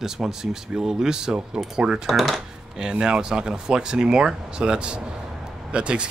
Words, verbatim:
This one seems to be a little loose, so a little quarter turn, and now it's not going to flex anymore. So that's that takes